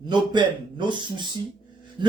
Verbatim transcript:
nos peines, nos soucis,